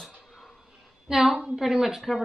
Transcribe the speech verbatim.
No, I'm pretty much covered